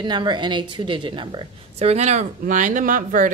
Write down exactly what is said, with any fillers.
number and a two-digit number. So we're going to line them up vertically.